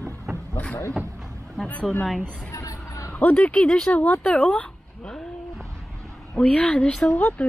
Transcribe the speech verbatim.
Not nice? Not so nice. Oh, Durkee, there's a water, oh! Oh yeah, there's a water.